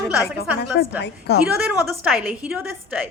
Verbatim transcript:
sunglass সানগ্লাসটা হিরোদের মতো স্টাইলে হিরোদের style